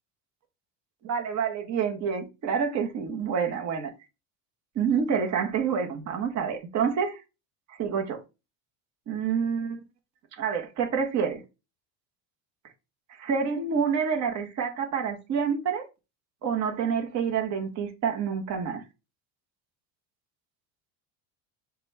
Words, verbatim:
Vale, vale, bien, bien. Claro que sí. Buena, buena. Un interesante juego. Vamos a ver. Entonces, sigo yo. Mm, a ver, ¿qué prefieres? ¿Ser inmune de la resaca para siempre o no tener que ir al dentista nunca más?